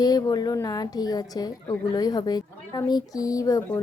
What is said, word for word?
এ বললো না ঠিক আছে ওগুলোই হবে। আমি কি বল